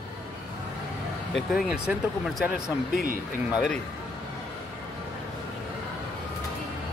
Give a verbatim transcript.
Este es en el Centro Comercial El Sambil, en Madrid.